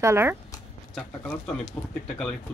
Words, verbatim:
colour, চারটা colour তো আমি প্রত্যেকটা কালার একটু